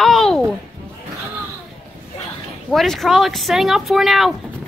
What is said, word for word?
Oh! What is Kralik setting up for now?